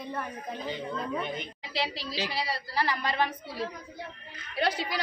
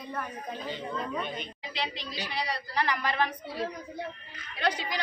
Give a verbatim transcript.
అందుకని tenth English medium చదువుతున్నా number one school ఈరోజు టిఫిన్